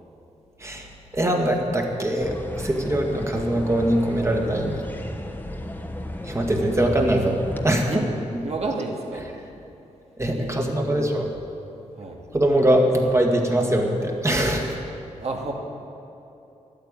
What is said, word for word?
え、なんだったっけ？おせち料理の数の子に込められた意味。待って、全然わかんないぞ。分かっていいですか？え、数の子でしょ、うん、子供がいっぱいできますよって。あ